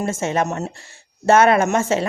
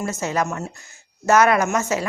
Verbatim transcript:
செய்யலாமான்னு தாராளமாக செய்யலாம்.